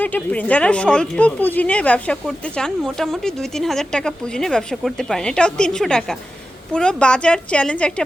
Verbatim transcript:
এটা প্রিন্ট, যারা স্বল্প পুঁজি নিয়ে ব্যবসা করতে চান, মোটামুটি দুই তিন হাজার টাকা পুঁজি নিয়ে ব্যবসা করতে পারেন। এটাও তিনশো টাকা, পুরো বাজার চ্যালেঞ্জ একটা